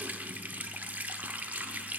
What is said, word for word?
(no speech)